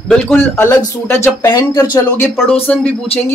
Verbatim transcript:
बिल्कुल अलग सूट है, जब पहनकर चलोगे पड़ोसन भी पूछेंगी